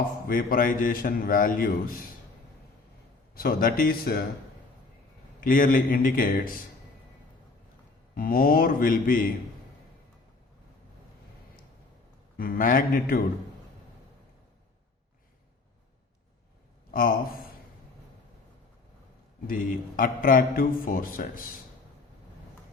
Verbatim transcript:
of vaporization values, so that is uh, clearly indicates more will be magnitude of the attractive forces.